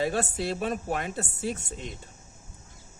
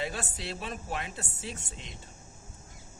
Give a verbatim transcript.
आएगा seven point six eight.